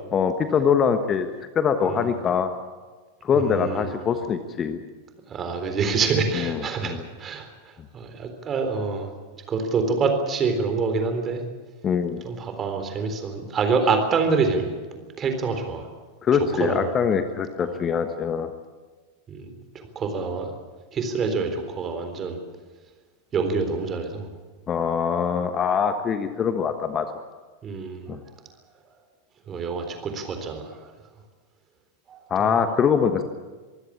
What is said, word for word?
어, 피터 놀란께 특별하다고 하니까 그건 내가 다시 볼 수는 있지. 아, 그지, 그지. 음. 어, 약간 어 그것도 똑같이 그런 거긴 한데 음. 좀 봐봐 재밌어. 악역 악당들이 재밌 캐릭터가 좋아. 그렇지. 조커랑. 악당의 캐릭터 중요하지. 음, 조커가 히스레저의 조커가 완전 연기를 너무 잘해서. 어, 아, 그 얘기 들은 것 같다. 맞아. 음, 그거 영화 찍고 죽었잖아. 아, 그러고 보니까